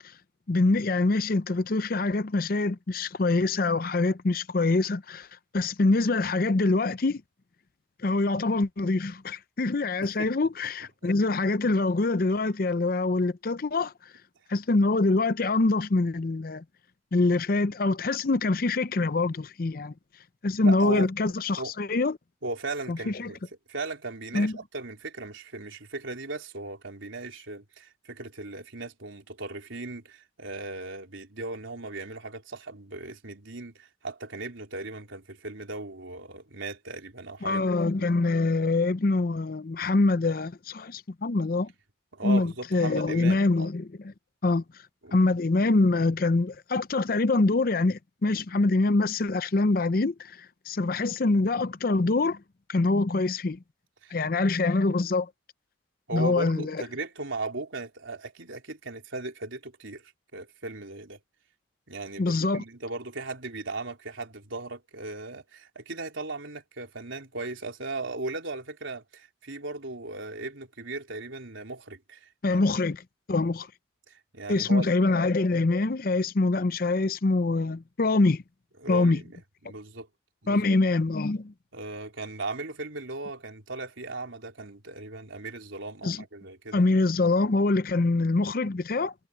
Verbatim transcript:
بالن- يعني ماشي، انت بتقول في حاجات مشاهد مش كويسة او حاجات مش كويسة، بس بالنسبة للحاجات دلوقتي هو يعتبر نظيف. يعني أنا شايفه بالنسبة للحاجات اللي موجودة دلوقتي يعني واللي بتطلع، تحس إن هو دلوقتي أنظف من ال- من اللي فات، أو تحس إن كان في فكرة برضه فيه يعني، تحس إن لا هو هو كذا هو شخصية هو فعلا كان في كان فكرة. فعلا كان بيناقش مم. اكتر من فكره، مش في مش الفكره دي بس، هو كان بيناقش فكره ال... في ناس بيبقوا متطرفين، آه بيدعوا ان هم بيعملوا حاجات صح باسم الدين. حتى كان ابنه تقريبا كان في الفيلم ده ومات تقريبا او حاجه زي آه كان آه ابنه آه، محمد، آه، صح اسمه محمد، اه اه محمد بالظبط محمد آه امام. إمام. اه محمد إمام آه، كان أكتر تقريبا دور، يعني ماشي محمد إمام مثل أفلام بعدين، بس بحس إن ده أكتر دور كان هو كويس فيه، يعني عارف يعمله بالظبط. إن هو هو برضو ال- تجربته مع ابوه كانت اكيد اكيد كانت فاد- فادته كتير في في فيلم زي ده. يعني بشوف بالظبط. ان انت برضو في حد بيدعمك، في حد في ظهرك، آه، اكيد هيطلع منك فنان كويس. اصل اولاده على فكرة، في برضو آه، ابنه الكبير تقريبا مخرج. آه، يعني مخرج. هو مخرج يعني اسمه هو تقريبا عادل إمام، آه، اسمه لا مش عارف اسمه، آه، رامي. رامي رامي إمام. بالظبط رامي بالظبط. إمام اه. آه، كان عامل له فيلم اللي هو كان طالع فيه أعمى، ده كان تقريبا أمير الظلام أو حاجة زي كده. أمير الظلام هو اللي كان المخرج بتاعه.